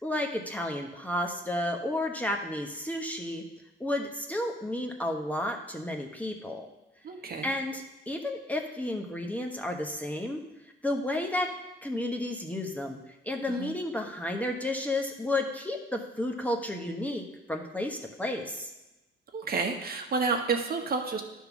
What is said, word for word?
like Italian pasta or Japanese sushi, would still mean a lot to many people. Okay. And even if the ingredients are the same, the way that communities use them and the Mhm. meaning behind their dishes would keep the food culture unique from place to place. Okay. Well, now, if food cultures